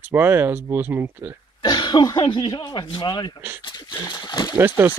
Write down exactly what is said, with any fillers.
Mājās būs man te. Man jāved mājās. Es tev